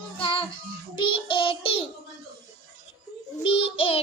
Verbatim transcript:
B A T B A